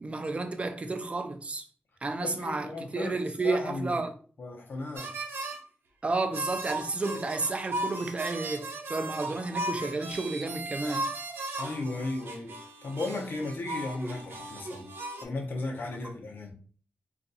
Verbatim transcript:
المهرجانات دي بقت كتير خالص، يعني انا اسمع كتير اللي فيه حفله. والحفلات اه بالظبط، يعني السيزون بتاع الساحل كله بتلاقي بتوع المهرجانات هناك وشغالين شغل جامد كمان. ايوه ايوه ايوه. طب بقول لك ايه، ما تيجي يا عم نحضر حفله سوا طالما انت مزاجك عالي كده في الاغاني؟